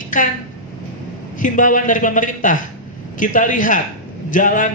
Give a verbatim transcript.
kan himbauan dari pemerintah. Kita lihat jalan